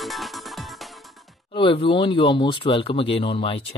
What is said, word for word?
Hello everyone, you are most welcome again on my channel.